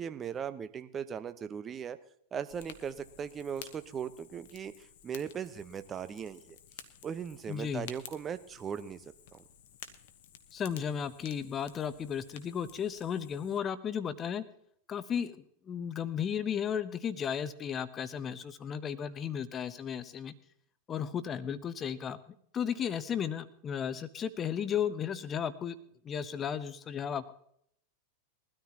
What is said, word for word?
कि मेरा मीटिंग पे जाना ज़रूरी है, ऐसा नहीं कर सकता कि मैं उसको छोड़ दूँ क्योंकि मेरे पे ज़िम्मेदारियाँ हैं ये और इन जी। ज़िम्मेदारियों को मैं छोड़ नहीं सकता हूँ। समझा मैं आपकी बात और आपकी परिस्थिति को अच्छे से समझ गया हूँ और आपने जो बताया है काफ़ी उम, गंभीर भी है और देखिए जायज़ भी है आपका ऐसा महसूस होना कई बार नहीं मिलता है ऐसे में ऐसे में और होता है, बिल्कुल सही कहा आपने। तो देखिए ऐसे में ना अ, सबसे पहली जो मेरा सुझाव आपको या सलाह जो सुझाव आप